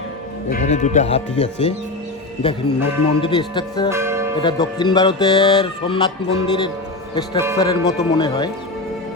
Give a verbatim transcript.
এখানে দুটা হাতি আছে দেখেন। মন্দিরের স্ট্রাকচার এটা দক্ষিণ ভারতের সোমনাথ মন্দিরের স্ট্রাকচারের মতো মনে হয়।